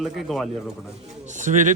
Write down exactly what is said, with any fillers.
ਲੱਗੇ ਗਵਾਲੀਅਰ ਰੁਕਣਾ ਸਵੇਰੇ